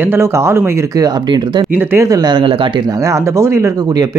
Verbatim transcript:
எந்த அளவுக்கு ஆளுமை இருக்கு அப்படின்றத இந்த தேர்தல் நேரங்களில் காட்டியிருந்தாங்க. அந்த பகுதியில் இருக்கக்கூடிய